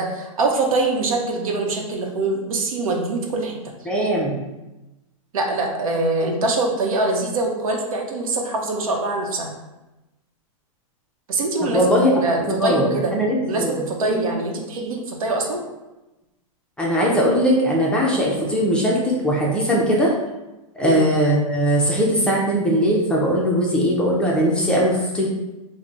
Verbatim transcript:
او فطاير مشكل جبن مشكل لحوم. بصي موديين في كل حته. تمام. لا لا آه انتشروا بطريقه لذيذه والكواليتي بتاعتهم لسه محافظه ما شاء الله على نفسها. بس انت بمناسبه الفطاير كده، بمناسبه الفطاير يعني انت بتحبي الفطاير اصلا؟ انا عايزه اقول لك انا بعشق الفطير المشلتت. وحديثا كده آه صحيت الساعه اتنين بالليل فبقول له جوزي ايه، بقول له انا نفسي قوي في فطير